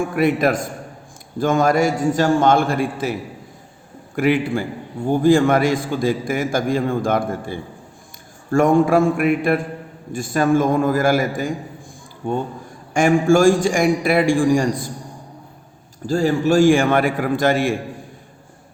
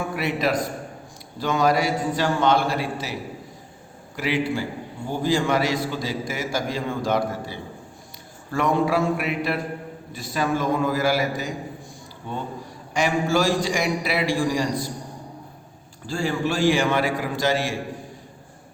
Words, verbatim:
Creditors जो हमारे जिनसे हम माल खरीदते हैं क्रेडिट में, वो भी हमारे इसको देखते हैं तभी हमें उधार देते हैं। लॉन्ग टर्म क्रेडिटर जिससे हम लोन वगैरह लेते हैं वो। एम्प्लॉयज़ एंड ट्रेड यूनियंस, जो एम्प्लॉई है हमारे कर्मचारी है